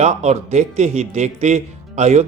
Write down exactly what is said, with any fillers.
और देखते ही देखते अयोध्या